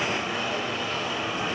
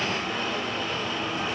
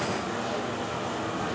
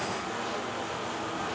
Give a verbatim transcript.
(no speech)